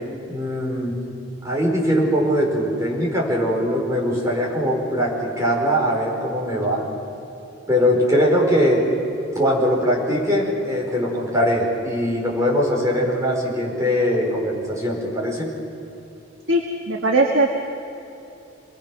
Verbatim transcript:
Mm, ahí difiere un poco de tu técnica, pero lo- me gustaría como practicarla a ver cómo me va. Pero creo que cuando lo practique, eh, te lo contaré y lo podemos hacer en una siguiente conversación, ¿te parece? Sí, me parece